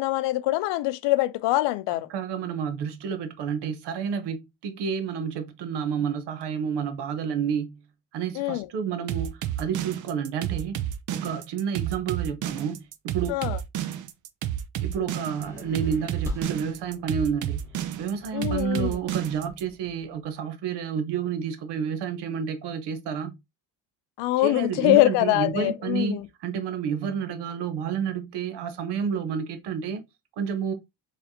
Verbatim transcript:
అనేది కూడా మనం దృష్టిలో పెట్టుకోవాలంటారు. పక్కాగా మనం ఆ దృష్టిలో పెట్టుకోవాలి. అంటే సరైన వ్యక్తికే మనం చెప్తున్నామా మన సహాయము, మన బాధలన్నీ అనేసి హ్మ్. ఫస్టు మనము అది చూసుకోవాలండి. అంటే ఒక చిన్న ఎగ్జాంపుల్‌గా చెప్తాను. ఇప్పుడు, ఆ! ఇప్పుడు ఒక నేను ఇందాక చెప్పినట్టు వ్యవసాయం పనే ఉందండి. వ్యవసాయం హ్మ్. పనిలో హ్మ్. ఒక జాబ్ చేసే ఒక సాఫ్ట్‌వేర్ ఉద్యోగిని తీసుకుపోయి వ్యవసాయం చేయమంటే ఎక్కువగా చేస్తారా? అవును. చేయలేరు. చెయ్యరు ఎందుకంటే కదా! అదే. ఎవరి పని హ్మ్. అంటే మనం ఎవరినడగాలో వాళ్ళనడిగితే ఆ సమయంలో మనకేంటంటే కొంచెము